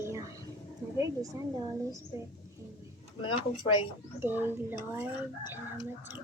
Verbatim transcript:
Yeah. Never the Son, the Holy Spirit. Amen. Mga ko pray. Day, Lord, salamat sa